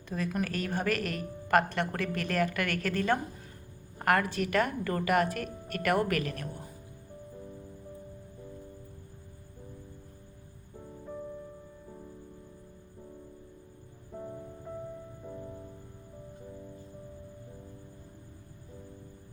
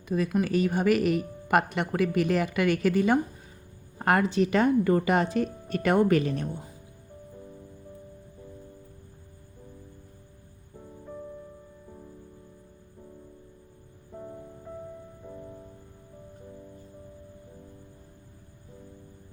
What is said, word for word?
তো দেখুন এইভাবে এই পাতলা করে বেলে একটা রেখে দিলাম, আর যেটা ডোটা আছে এটাও বেলে নেব।